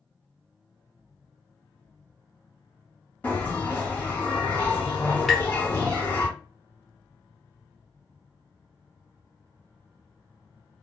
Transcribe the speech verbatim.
(no speech)